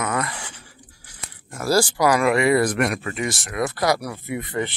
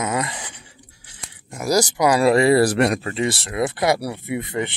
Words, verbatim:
Uh, now this pond right here has been a producer. I've caught a few fish